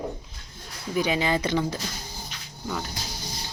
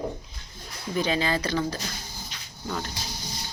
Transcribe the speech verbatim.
ಬಿರಿಯಾನಿ ಆಯ್ತು ರೀ ನಮ್ದು ನೋಡಿರಿ.